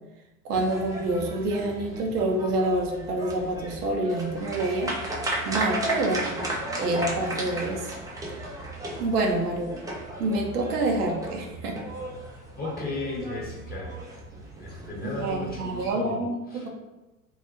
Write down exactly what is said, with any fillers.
Cuando cumplió sus diez añitos, yo lo puse a lavarse un par de zapatos solo y la gente me veía mal, pero era parte de eso. Bueno, Mario, me toca dejarte. Ok, Jessica. Este, me da mucho gusto.